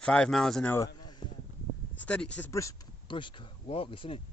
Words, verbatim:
Five miles an hour. Five miles an hour. Steady. It's this brisk, brisk walk, this, isn't it?